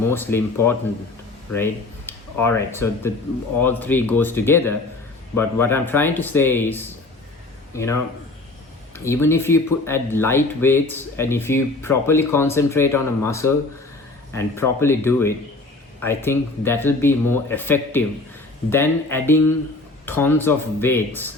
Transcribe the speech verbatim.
mostly important, right? All right, so the all three goes together. But what I'm trying to say is, you know, even if you put at light weights and if you properly concentrate on a muscle and properly do it, I think that will be more effective than adding tons of weights